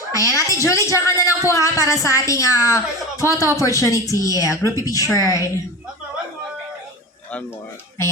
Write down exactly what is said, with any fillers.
Ayan, Ate Julie, dyan ka na lang po ha para sa ating uh, photo opportunity. Group picture. One more. Ayan.